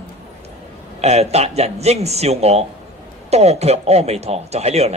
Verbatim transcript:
誒達人應笑我，多卻阿彌陀就喺呢度嚟。